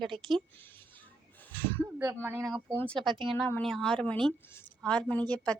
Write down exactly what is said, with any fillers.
கடைக்கு. மணி நாங்கள் போன்ஸில் பார்த்திங்கன்னா மணி ஆறு மணி ஆறு மணிக்கே பார்த்திங்கன்னா